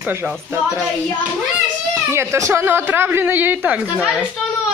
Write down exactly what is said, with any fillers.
Пожалуйста, отравлено. Нет, то, что оно отравлено, я и так знаю. Сказали, что оно